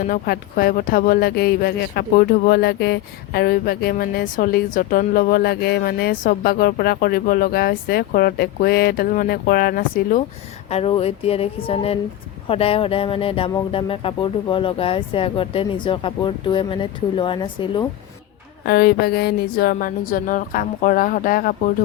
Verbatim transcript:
ভাত খুৱাই পঠাব লাগে, ইভাগে কাপোৰ ধুব লাগে আৰু ইভাগে মানে চলিক যতন ল'ব লাগে। মানে চব ভাগৰ পৰা কৰিব লগা হৈছে। ঘৰত একোৱে এডাল মানে কৰা নাছিলোঁ আৰু এতিয়া দেখিছনে সদায় সদায় মানে দামক দামে কাপোৰ ধুব লগা হৈছে। আগতে নিজৰ কাপোৰটোৱে মানে ধুই লোৱা নাছিলোঁ আৰু ইভাগে নিজৰ মানুহজনৰ কাম কৰা, সদায় কাপোৰ